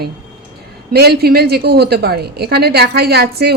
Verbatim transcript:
Male female যে কেউ হতে পারে। এখানে দেখাই যাচ্ছে